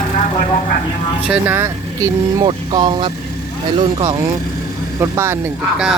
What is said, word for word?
ชนะกินหมดกองครับในรุ่นของรถบ้าน หนึ่งจุดเก้า